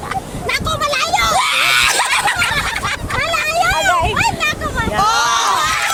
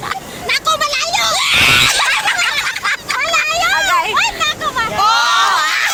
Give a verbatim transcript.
Naku, malayo! Malayo! Okay. Ay, naku, malayo!